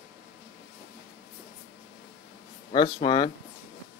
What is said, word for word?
That's fine.